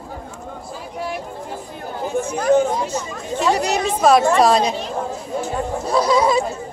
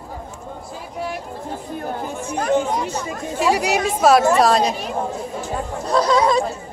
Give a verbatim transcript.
Kelebeğimiz var bir tane.